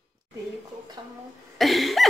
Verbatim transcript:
Devi colocar a mão.